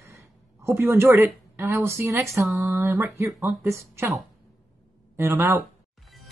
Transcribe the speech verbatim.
Hope you enjoyed it, and I will see you next time right here on this channel. And I'm out.